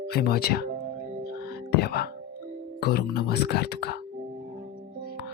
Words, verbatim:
ऐ माझ्या देवा करूंक नमस्कार तुका.